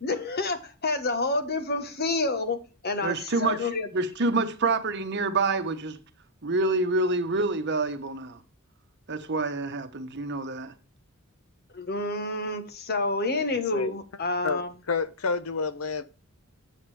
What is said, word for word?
has a whole different feel. And there's too much. There's too much property nearby, which is really, really, really valuable now. That's why that happens. You know that. Mm, so, anywho, um, Code to a land.